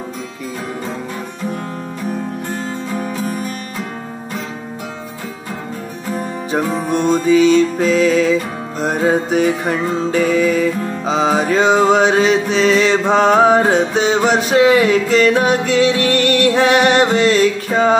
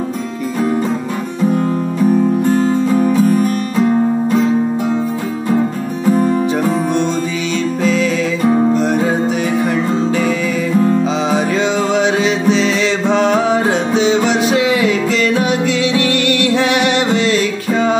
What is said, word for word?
जम्बूद्वीपे भरतखण्डे आर्यवर्ते भारतवर्षे के नगरी है विख्यात।